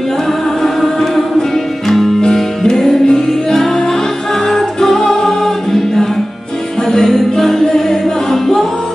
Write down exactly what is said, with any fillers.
במילה אחת כל מילה, הלב הלב המון